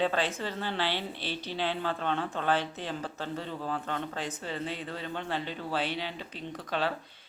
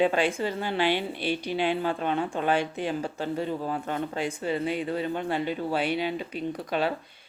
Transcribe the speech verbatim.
Price വരുന്നത് nine eighty nine മാത്രമാണ്, തൊള്ളായിരത്തി എൺപത്തൊൻപത് രൂപ മാത്രമാണ് പ്രൈസ് വരുന്നത്. ഇത് വരുമ്പോൾ നല്ലൊരു വൈൻ ആൻഡ് പിങ്ക് കളർ